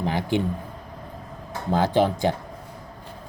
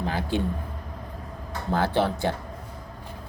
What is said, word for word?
หมากินหมาจรจัด